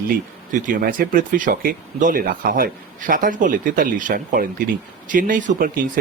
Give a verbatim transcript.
দিল্লি। তৃতীয় ম্যাচে পৃথ্বী শকে দলে রাখা হয়। সাতাশ বলে তেতাল্লিশ রান করেন তিনি। Chennai super Kings